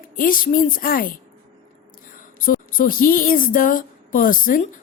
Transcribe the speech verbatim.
Ish means I. So, so he is the person